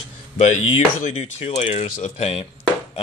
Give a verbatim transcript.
but you usually do two layers of paint.